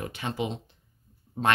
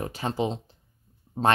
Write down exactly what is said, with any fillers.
Temple. My